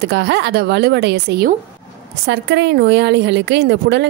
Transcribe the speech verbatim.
அதை வலுவடைய செய்யும். சர்க்கரை நோயாளிகளுக்கு இந்த புடலங்காய்